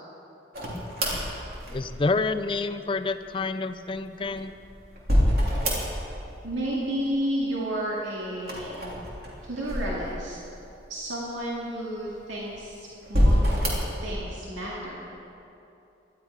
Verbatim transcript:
Is there a name for that kind of thinking? Maybe you're a pluralist, someone who thinks multiple things matter.